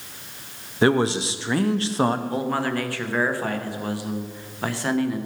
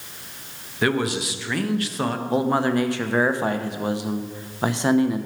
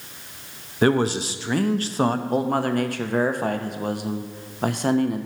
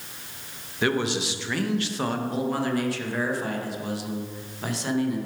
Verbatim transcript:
It was a strange thought. Old Mother Nature verified his wisdom by sending a